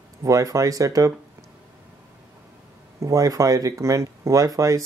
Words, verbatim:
Wi-Fi setup, Wi-Fi recommend, Wi-Fi